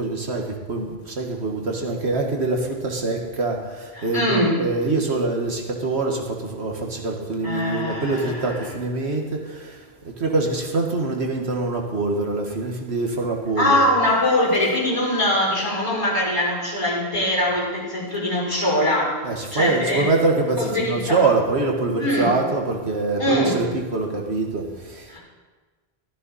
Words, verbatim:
Sai che poi, sai che puoi buttarsi anche, anche della frutta secca. Eh, mm. eh, io sono l'essiccatore, ho fatto, ho fatto seccare tutte le mie pelle trittate finemente, e tutte le cose che si frantumano diventano una polvere alla fine, devi fare una polvere. Ah, una polvere, quindi non, diciamo, non magari la nocciola intera o il pezzetto di nocciola. Eh, si, cioè, fa, si può mettere anche il pezzetto di nocciola, però io l'ho polverizzato mm. perché mm. per essere piccolo, capito?